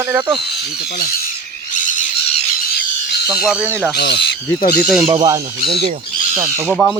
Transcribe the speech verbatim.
nila to? Dito pala. Saan kwaryo nila? Oh, dito, dito yung babaan. Diyan, diyan. Saan? Pagbaba mo